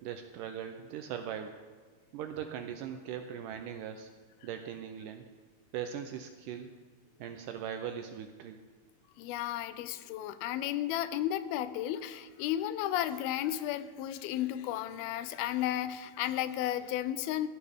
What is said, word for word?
They struggled, they survived. But the condition kept reminding us that in England, patience is skill and survival is victory. Yeah, it is true. And in the in that battle, even our grands were pushed into corners, and uh, and like uh, Jameson